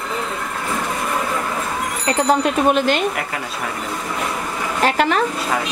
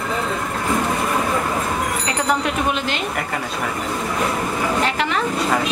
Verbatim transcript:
এটা দামটা একটু বলে দেই। এক আনা সাড়ে তিন। এক আনা সাড়ে